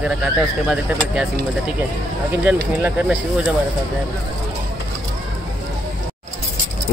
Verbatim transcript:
रखाता है, उसके बाद देखते हैं क्या सीन बनता है। ठीक है, लेकिन जन बिस्मिल्लाह करना शुरू हो जाए हमारे साथ यार।